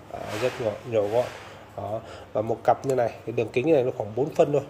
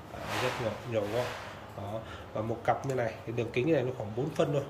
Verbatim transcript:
à, rất nhỏ, nhỏ gọn. Đó. Và một cặp như này thì đường kính này nó khoảng bốn phân thôi,